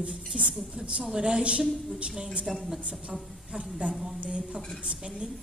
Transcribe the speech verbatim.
Fiscal consolidation, which means governments are cutting back on their public spending.